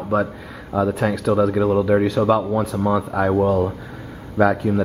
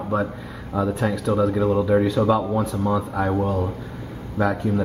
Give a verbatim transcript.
but uh, the tank still does get a little dirty. So about once a month I will vacuum the